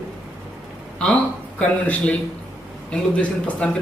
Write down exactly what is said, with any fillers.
ആ കൺവെൻഷനിൽ ഞങ്ങൾ ഉദ്ദേശിക്കുന്ന പ്രസ്ഥാനത്തിൽ